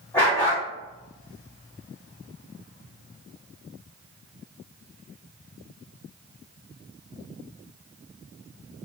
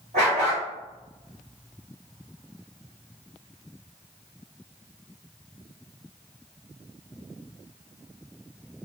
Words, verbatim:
(no speech)